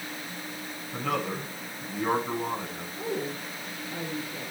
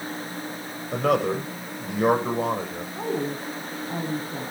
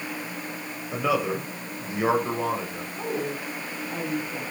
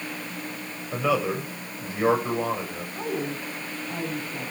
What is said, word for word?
Another, the Archaronoja. Oh,